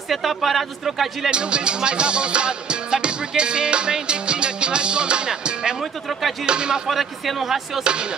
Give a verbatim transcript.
Cê tá parado, os trocadilhos é mil vezes mais avançado. Sabe por que cê entra em declínio que nós domina? É muito trocadilho, rima foda que cê não raciocina.